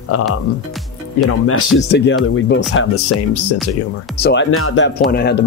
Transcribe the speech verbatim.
um, you know, meshes together. We both have the same sense of humor. So I, now at that point, I had to